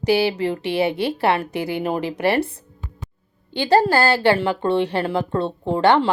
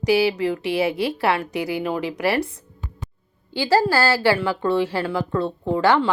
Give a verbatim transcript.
ಎಷ್ಟೇ ಬ್ಯೂಟಿಯಾಗಿ ಕಾಣ್ತೀರಿ ನೋಡಿ ಫ್ರೆಂಡ್ಸ್. ಇದನ್ನು ಗಂಡ್ಮಕ್ಳು ಹೆಣ್ಮಕ್ಳು ಕೂಡ